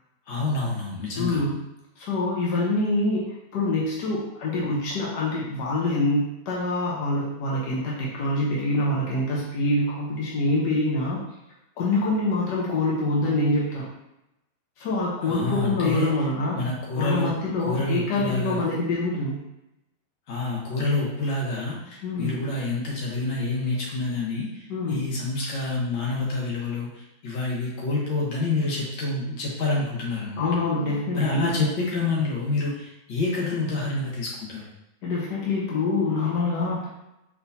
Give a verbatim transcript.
అవునవునవును. నిజంగా. హ్మ్. సో, ఇవన్నీ ఇప్పుడు నెక్స్టు అంటే వచ్చిన అంటే వాళ్ళు ఎంతగా వాళ్ళు వాళ్ళకెంత టెక్నాలజీ పెరిగినా, వాళ్ళకెంత స్పీడ్, కాంపిటీషన్ ఏం పెరిగినా కొన్ని కొన్ని మాత్రం కోల్పోవద్దని నేను జెప్తాను. సో, ఆ ఆ! కోల్పోకుండా అంటే ఉండడం వలన మన వాళ్ళ కూరలో, మధ్యలో కూరలో ఉప్పులాగా ఏకాకిత్వం అనేది పెరుగుతుంది. ఆ! కూరలో ఉప్పులాగా హ్మ్. మీరు గూడా ఎంత చదివినా, ఏం నేర్చుకున్నా గానీ, హ్మ్. ఈ సంస్కారం, మానవతా విలువలు ఇవ ఇవి కోల్పోవద్దని మీరు చెప్తూ చెప్పాలనుకుంటున్నారనమాట. అవునవును. మరి డెఫినెట్‌లీ అలా ఎలా చెప్పే క్రమంలో మీరు ఏ కథను ఉదాహరణగా తీసుకుంటారు? డెఫినెట్‌లీ ఇప్పుడు నార్మల్‌గా